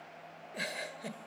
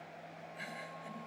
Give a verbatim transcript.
(no speech)